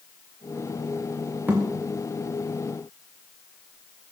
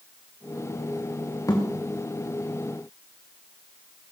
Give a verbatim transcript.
(no speech)